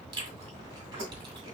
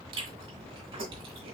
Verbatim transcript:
(no speech)